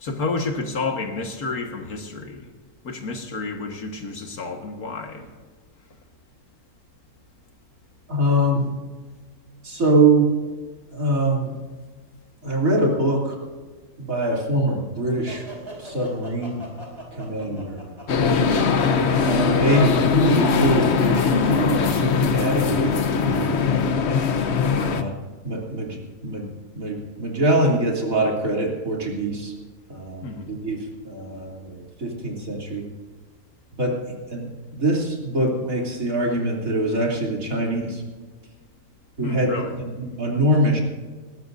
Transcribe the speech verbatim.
Suppose you could solve a mystery from history. Which mystery would you choose to solve and why? Um, so, um, I read a book by a former British submarine commander. Magellan gets a lot of credit, Portuguese, um, I believe, uh, fifteenth century. But this book makes the argument that it was actually the Chinese who had a Normish